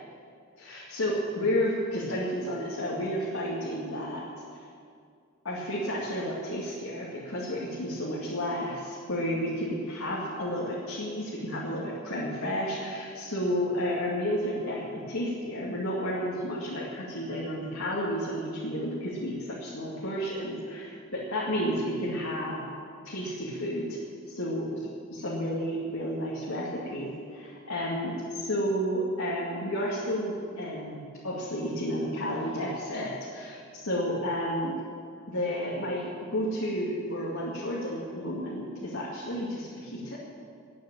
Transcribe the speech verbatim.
So we're because Dunkin's on it, so we're finding that our food's actually a lot tastier because we're eating so much less, where we can have a little bit of cheese, we can have a little bit of crème fraîche. So uh, our meals are definitely tastier. We're not worrying so much about cutting down on the calories on each meal because we eat such small portions. But that means we can have tasty food. So s- some really, really nice recipes. Um, so um, we are still um, obviously eating in a calorie deficit. So um, the my go-to for lunch or dinner at the moment is actually just fajita.